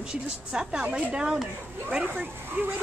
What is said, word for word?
She just sat down, laid down, and ready for you ready.